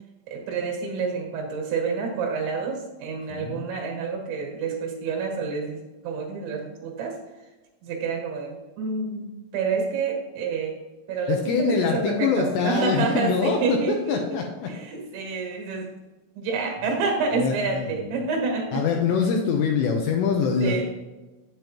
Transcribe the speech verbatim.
eh, predecibles en cuanto se ven acorralados en Ujú. alguna, en algo que les cuestionas o les, como dices, los refutas, se quedan como de, "Mm, pero es que, eh, pero lo Es que siento en que el dice artículo perfecto". tal, ¿no? Sí, sí, dices, ya, espérate. A ver, no uses tu Biblia, usemos lo, lo- Sí.